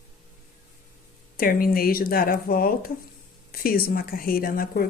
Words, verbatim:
Terminei de dar a volta, fiz uma carreira na cor